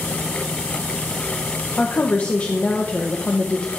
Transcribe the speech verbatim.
Our conversation now turned upon the